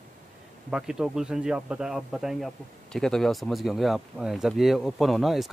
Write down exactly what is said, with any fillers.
बाकी तो गुलशन जी आप बता आप बताएंगे आपको। ठीक है, तो अभी आप समझ गए होंगे। आप जब ये ओपन हो ना, इसका